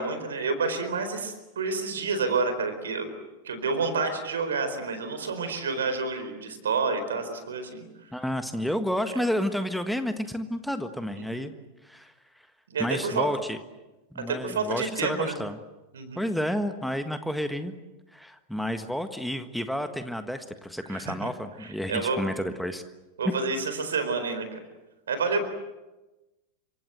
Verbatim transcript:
Muito, né. Eu baixei mais esse por esses dias agora, cara, que eu que eu deu vontade de jogar, assim, mas eu não sou muito de jogar jogo de de história e tal, essas coisas assim. Ah, sim, eu gosto, mas eu não tenho videogame, aí tem que ser no computador também. Aí, E até mas por falta volte, até por vai- falta volte de que você vai tempo, né. gostar. Uhum. Pois é, aí na correria. Mas volte e, e vá terminar Dexter pra você começar a nova e a É, eu gente comenta vou depois. vou fazer isso essa semana ainda, cara. Aí valeu.